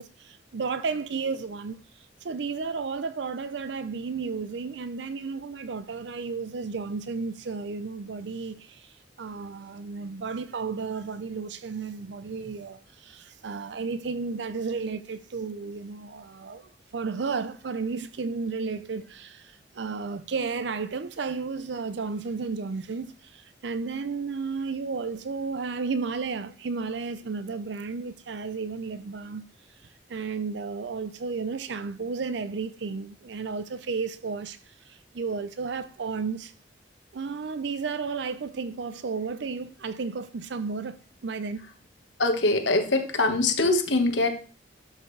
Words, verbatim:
Dot and Key is one. So these are all the products that I've been using. And then, you know, for my daughter, I use this Johnson's, uh, you know, body, uh, body powder, body lotion, and body, uh, uh, anything that is related to, you know, uh, for her, for any skin related uh, care items. I use uh, Johnson's and Johnson's. And then uh, you also have Himalaya. Himalaya is another brand which has even lip balm, and uh, also, you know, shampoos and everything, and also face wash. You also have Ponds. Uh, these are all I could think of. So over to you. I'll think of some more by then. Okay, if it comes to skincare